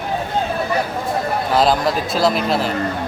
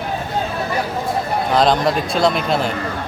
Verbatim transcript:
আর আমরা দেখছিলাম এখানে